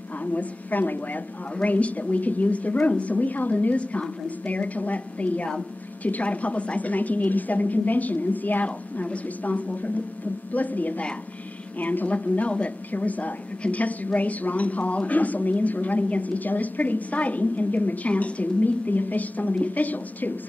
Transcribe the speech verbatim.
and was friendly with, uh, arranged that we could use the room. So we held a news conference there to let the uh, to try to publicize the nineteen eighty-seven convention in Seattle. And I was responsible for the publicity of that, and to let them know that here was a, a contested race. Ron Paul and Russell Means were running against each other. It's pretty exciting, and give them a chance to meet the offic- some of the officials too.